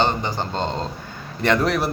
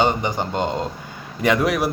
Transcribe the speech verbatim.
അതെന്താ സംഭവം? ഇനി അതുമായി